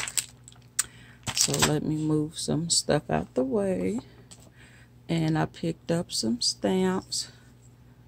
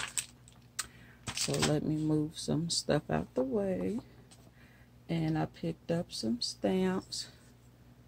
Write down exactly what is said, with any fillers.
So let me move some stuff out the way. And I picked up some stamps.